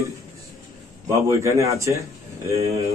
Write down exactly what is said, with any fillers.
বাবু এখানে আছে।